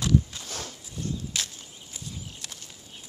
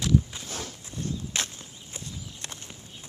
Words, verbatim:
(no speech)